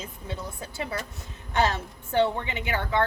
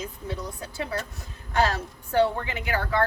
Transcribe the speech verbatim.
middle of September. Um, so we're going to get our garden